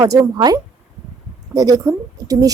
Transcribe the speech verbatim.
হজম হয়। তো দেখুন একটু